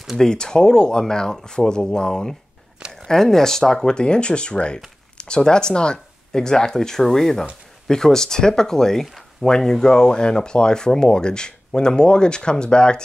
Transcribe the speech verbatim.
the total amount for the loan, and they're stuck with the interest rate. So that's not exactly true either, because typically when you go and apply for a mortgage, when the mortgage comes back